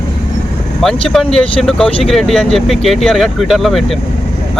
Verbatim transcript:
మంచి పని చేసిండు కౌశిక్ రెడ్డి అని చెప్పి కేటీఆర్ గారు ట్విట్టర్లో పెట్టిండు.